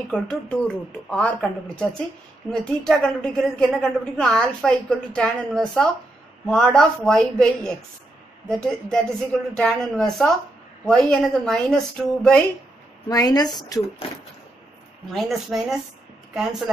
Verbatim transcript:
Equal to two root two R கண்டுபிடிச்சாச்சு. இனிமேல் theta கண்டுபிடிக்கிறதுக்கு என்ன கண்டுபிடிக்கணும்? Alpha equal to tan inverse of Mat of Y by X, that is that is equal to tan inverse of Y எனது minus two by minus two, minus minus cancel